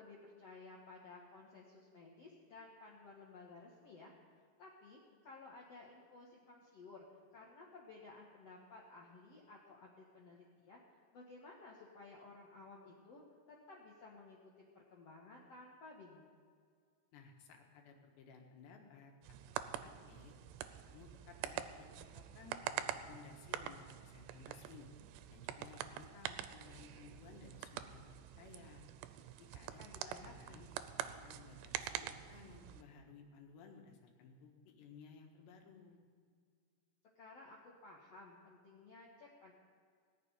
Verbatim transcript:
lebih percaya pada konsensus medis dan panduan lembaga resmi ya. Tapi kalau ada info simpang siur karena perbedaan pendapat ahli atau update penelitian, bagaimana supaya orang awam itu tetap bisa mengikuti perkembangan tanpa bingung? Nah, saat ada perbedaan pendapat atau ahli, kamu tetap harus berpatokan pada rekomendasi lembaga kesehatan resmi dan juga memantau kebenaran bantuan dari sumber terpercaya. Jika ada perubahan, lembaga resmi akan memperbaharui panduan berdasarkan bukti ilmiah yang terbaru. Sekarang aku paham pentingnya cek